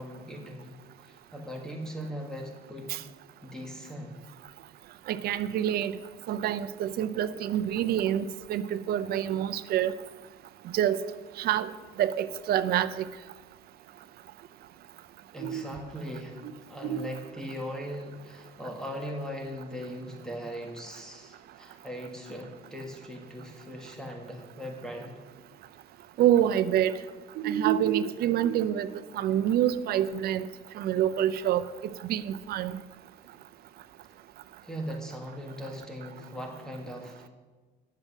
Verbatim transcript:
it. But it's never quite the same. I can relate. Sometimes the simplest ingredients, when prepared by a master, just have that extra magic. Exactly. Unlike the oil, uh, olive oil they use there, it's it's uh, tasty to fresh and vibrant. Oh, I bet. I have been experimenting with some new spice blends from a local shop. It's been fun. Yeah, that sound interesting. What kind of